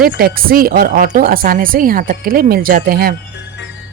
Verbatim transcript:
Taxi और auto आसानी से यहाँ तक के लिए मिल जाते हैं।